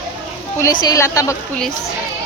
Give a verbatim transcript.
Police येईल आता बघ, पुलिस.